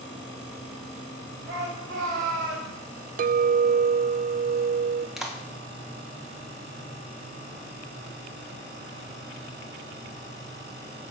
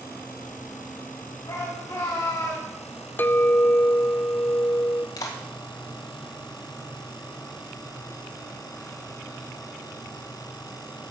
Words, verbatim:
(no speech)